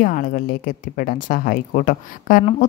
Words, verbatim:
ആളുകളിലേക്ക് എത്തിപ്പെടാൻ സഹായിക്കും കേട്ടോ. കാരണം